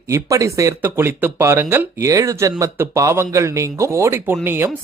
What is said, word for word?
இப்படி சேர்த்து குளித்து பாருங்கள். ஏழு ஜென்மத்து பாவங்கள் நீங்கும். கோடி புண்ணியம்